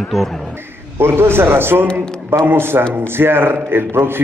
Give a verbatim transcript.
entorno. Por toda esa razón vamos a anunciar el próximo